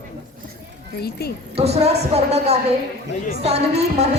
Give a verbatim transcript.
दुसरा स्पर्धक आहे सानवी